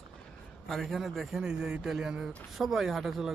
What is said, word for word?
আর এখানে দেখেন এই যে ইটালিয়ানের সবাই হাঁটাচলা